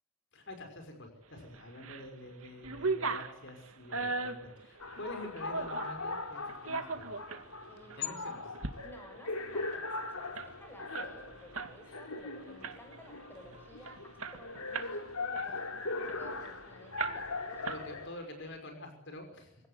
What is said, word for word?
Ahí está, ya sé cuál. Ya sé, hablando de, de, de Luisa. Galaxias y uh, ¿cuál es el planeta más grande? ¿Qué haces vos? Elecciones. No, no es todo lo que tenga con astro.